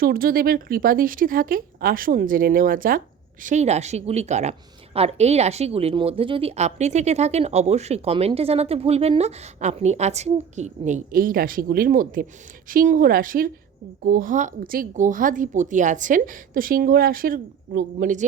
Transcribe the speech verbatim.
সূর্যদেবের কৃপাদৃষ্টি থাকে। আসুন জেনে নেওয়া যাক সেই রাশিগুলি কারা। আর এই রাশিগুলির মধ্যে যদি আপনি থেকে থাকেন অবশ্যই কমেন্টে জানাতে ভুলবেন না আপনি আছেন কি নেই এই রাশিগুলির মধ্যে। সিংহ রাশির গোহা যে গোহাধিপতি আছেন, তো সিংহ রাশির মানে যে